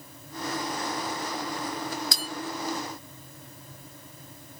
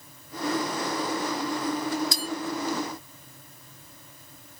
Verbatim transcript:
(no speech)